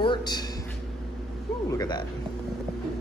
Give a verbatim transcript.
Ooh, look at that.